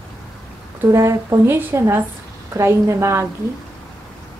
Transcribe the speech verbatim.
które poniesie nas w krainę magii,